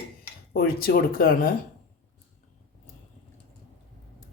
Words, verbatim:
ഒഴിച്ച് കൊടുക്കുകയാണ്.